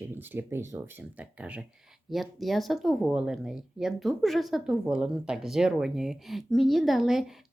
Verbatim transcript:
Чи він сліпий зовсім так каже. Я, я задоволений, я дуже задоволений, так, з іронією. Мені дали